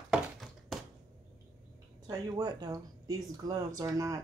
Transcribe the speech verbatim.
Tell you what though, these gloves are not